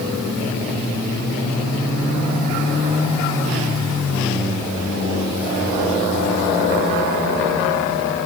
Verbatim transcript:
(no speech)